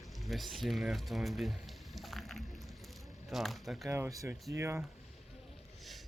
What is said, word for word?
Безцінний автомобіль. Так, таке ось Тіа.